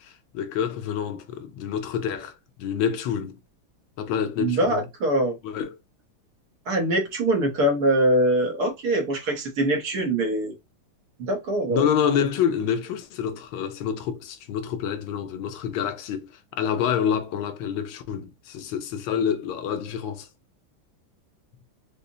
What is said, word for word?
de code venant de- d'une autre Terre, du Neptune, la planète Neptune. D'accord. Ouais. Ah, Neptune comme... euh, Ok, bon, je croyais que c'était Neptune, mais... D'accord. Non, non, non, Neptune, Neptune, c'est notre, euh, c'est notre, c'est une autre planète venant de notre galaxie. À la base, on l'a- on l'appelle Neptune. C'est c'est- c'est ça le- la, la différence.